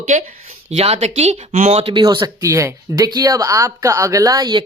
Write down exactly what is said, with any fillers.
Okay, यहाँ तक कि मौत भी हो सकती है। देखिए अब आपका अगला ये